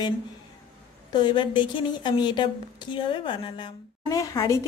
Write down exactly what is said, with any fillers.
তো এবার দেখে নিই আমি এটা কিভাবে বানালাম। মানে হাঁড়িতে